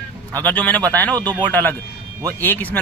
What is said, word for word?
अगर जो मैंने बताया ना वो दो बोल्ट अलग, वो एक इसमें